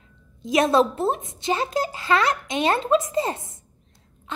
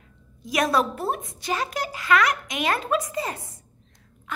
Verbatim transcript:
Yellow boots, jacket, hat, and what's this?